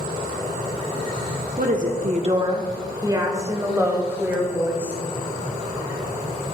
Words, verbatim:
"What is it, Theodora?" he asked in a low, clear voice.